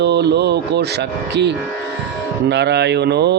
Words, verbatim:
লোক সাক্ষী নারায়ণ